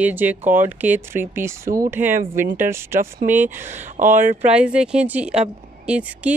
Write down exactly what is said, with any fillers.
ये जो कॉर्ड के थ्री पीस सूट हैं विंटर स्टफ़ में, और प्राइस देखें जी अब इसकी